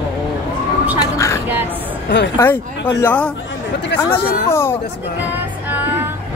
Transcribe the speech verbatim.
Oo. Masyadong matigas. Ay, wala. Ang alin po? Matigas, ah,